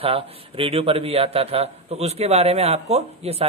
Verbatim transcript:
था, रेडियो पर भी आता था, तो उसके बारे में आपको ये